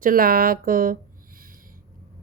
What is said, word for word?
ਚਲਾਕ